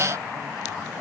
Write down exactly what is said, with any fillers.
(no speech)